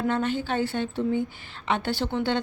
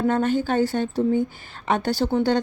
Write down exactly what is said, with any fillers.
नाही काही साहेब तुम्ही. आता शकुंतला